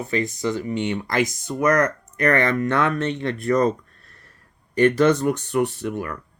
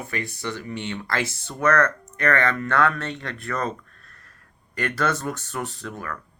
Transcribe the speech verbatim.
face doesn't meme. I swear, Eric, I'm not making a joke. It does look so similar.